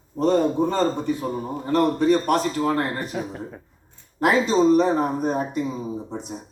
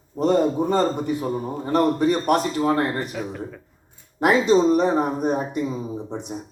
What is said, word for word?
முதல் குருநாதரை பற்றி சொல்லணும். ஏன்னா ஒரு பெரிய பாசிட்டிவான எனர்ஜி அவர். நைன்டி ஒன்னில் நான் வந்து ஆக்டிங் படித்தேன்.